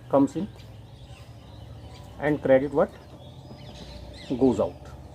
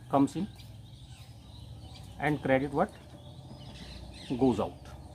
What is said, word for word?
comes in and credit what goes out.